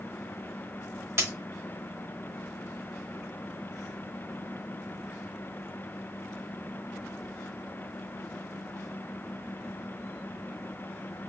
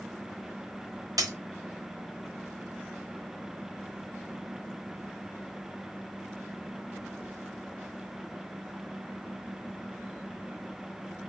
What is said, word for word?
(no speech)